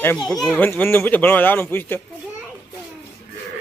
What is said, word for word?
એમ વંદુ પૂછે ભણવા જવાનું પૂછતો